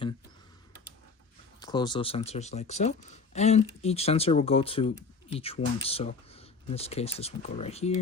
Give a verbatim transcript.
and close those sensors like so. And each sensor will go to each one. So in this case, this will go right here.